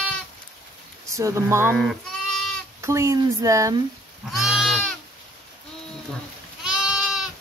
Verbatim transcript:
So the mom cleans them.